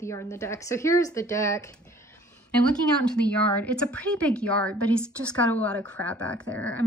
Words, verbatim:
the yard and the deck. So here's the deck. And looking out into the yard, it's a pretty big yard, but he's just got a lot of crap back there. I mean,